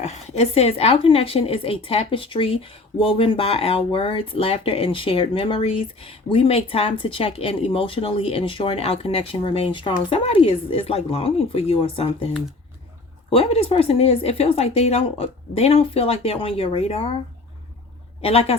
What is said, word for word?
It says, our connection is a tapestry woven by our words, laughter, and shared memories. We make time to check in emotionally, ensuring our connection remains strong. Somebody is, is like longing for you or something. Whoever this person is, it feels like they don't, they don't feel like they're on your radar. And like I